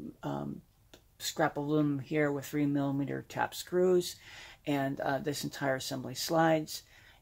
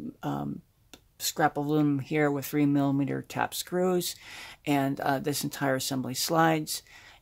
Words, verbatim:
um, scrap aluminum here with three millimeter tap screws, and uh, this entire assembly slides.